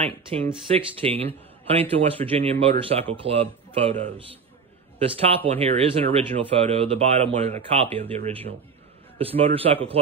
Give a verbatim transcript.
nineteen sixteen Huntington, West Virginia Motorcycle Club photos. This top one here is an original photo. The bottom one is a copy of the original. This motorcycle club